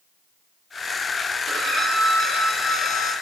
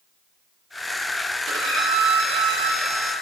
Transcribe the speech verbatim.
(no speech)